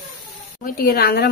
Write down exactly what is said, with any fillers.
मुझे टिके रांधरा